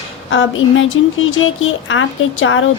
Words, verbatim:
अब इमेजिन कीजिए कि आपके चारों